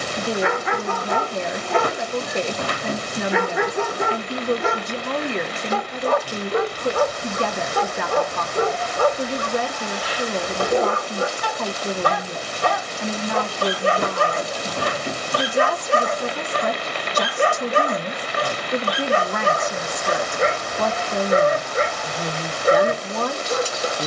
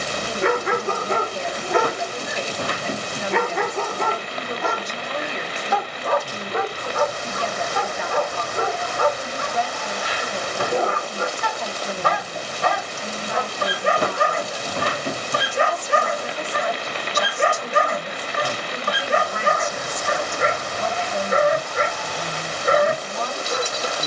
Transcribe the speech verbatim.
the little head there, freckled face, and snubby nose. And he was jollier to the other two put together, if that's possible. For his red hair curled in a floppy, tight little ringlets, and his mouth was wide and small. He was dressed with a purple slip just to his knees, with a big rent in the skirt. What's the matter? Have you done it once?